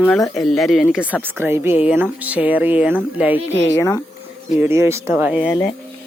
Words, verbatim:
നിങ്ങൾ എല്ലാവരും എനിക്ക് സബ്സ്ക്രൈബ് ചെയ്യണം, ഷെയർ ചെയ്യണം, ലൈക്ക് ചെയ്യണം. വീഡിയോ ഇഷ്ടമായാൽ